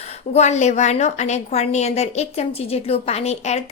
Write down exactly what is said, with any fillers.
ગોળ લેવાનો અને ગોળની અંદર એક ચમચી જેટલું પાણી એડ